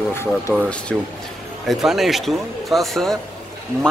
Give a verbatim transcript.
в този стил. Е, това нещо, това са